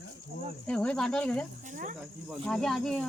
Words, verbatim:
होय बांधायला घेऊया आजी आजी